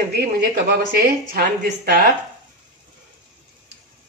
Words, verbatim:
अगदी म्हणजे कबाब असे छान दिसतात.